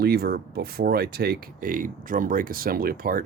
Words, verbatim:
lever before I take a drum brake assembly apart.